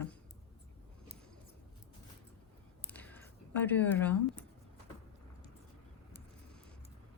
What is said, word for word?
Arıyorum.